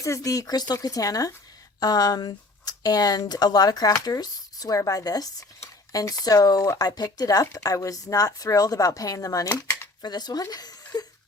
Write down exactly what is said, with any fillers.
This is the Crystal Katana, um, and a lot of crafters swear by this, and so I picked it up. I was not thrilled about paying the money for this one.